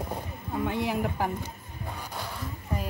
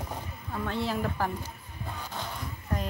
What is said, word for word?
sama yang depan kayak